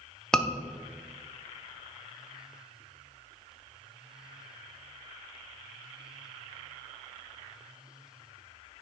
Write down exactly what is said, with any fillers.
(no speech)